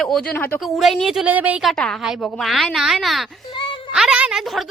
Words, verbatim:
ওজন হয়তো ওকে উড়াই নিয়ে চলে যাবে এই কাটা। হাই ভগবান, আয় না আয় না, আরে আয় না, ধর